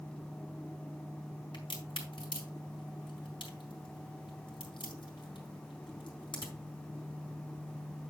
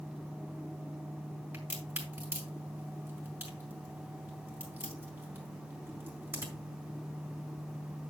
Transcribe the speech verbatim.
(no speech)